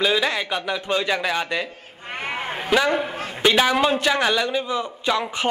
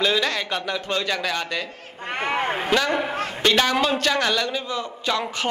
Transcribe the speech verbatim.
lư đấy ai còn nơi thưa chẳng đây ở thế năng bị đam mong chăng ở lâu này trong